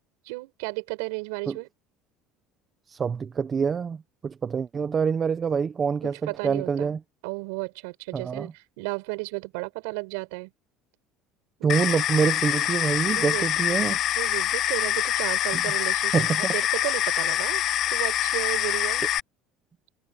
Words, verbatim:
क्यों, क्या दिक्कत है अरेंज मैरिज में? सब दिक्कत ही है। कुछ पता ही नहीं होता अरेंज मैरिज का, भाई कौन कुछ कैसा पता क्या नहीं निकल होता? जाए। ओहो, अच्छा अच्छा, जैसे हाँ। लव मैरिज में तो बड़ा पता लग जाता है। क्यों लव मैरिज सही होती है भाई, क्यों बेस्ट होती है। क्यों गुड्डू, तेरा भी तो चार साल का रिलेशनशिप था, तेरे को तो नहीं पता लगा कि वो अच्छी है वो बुरी है?